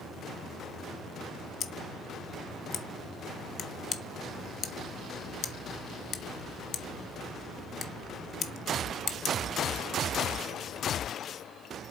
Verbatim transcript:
(no speech)